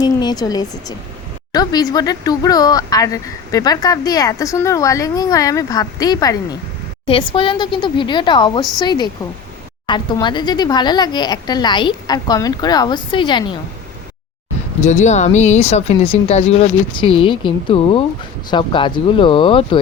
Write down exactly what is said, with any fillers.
নিয়ে চলে এসেছে। দুটো পিচবোর্ডের টুকরো আর পেপার কাপ দিয়ে এত সুন্দর ওয়াল হ্যাঙ্গিং হয় আমি ভাবতেই পারিনি। শেষ পর্যন্ত কিন্তু ভিডিওটা অবশ্যই দেখো, আর তোমাদের যদি ভালো লাগে একটা লাইক আর কমেন্ট করে অবশ্যই জানিও। যদিও আমি সব ফিনিশিং টাচগুলো দিচ্ছি, কিন্তু সব কাজগুলো